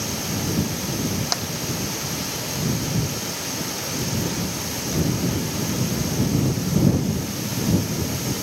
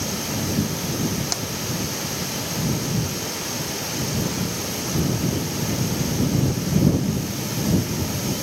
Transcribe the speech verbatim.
(no speech)